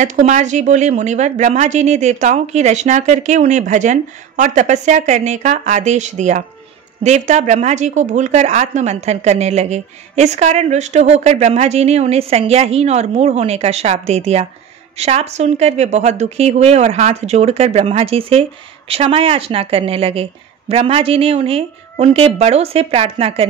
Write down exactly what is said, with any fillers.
सनत कुमार जी बोले, मुनिवर, ब्रह्मा जी ने देवताओं की रचना करके उन्हें भजन और तपस्या करने का आदेश दिया। देवता ब्रह्मा जी को भूलकर आत्म मंथन करने लगे। इस कारण रुष्ट होकर ब्रह्मा जी ने उन्हें संज्ञाहीन और मूढ़ होने का शाप दे दिया। शाप सुनकर वे बहुत दुखी हुए और हाथ जोड़कर ब्रह्मा जी से क्षमा याचना करने लगे। ब्रह्मा जी ने उन्हें उनके बड़ों से प्रार्थना करने